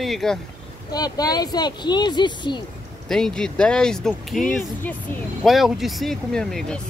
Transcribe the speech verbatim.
Amiga. É dez, é quinze e cinco. Tem de dez, do quinze. quinze de cinco. Qual é o de cinco, minha amiga? De